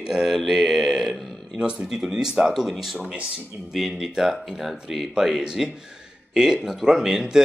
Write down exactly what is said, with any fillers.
eh, le, i nostri titoli di Stato venissero messi in vendita in altri paesi e naturalmente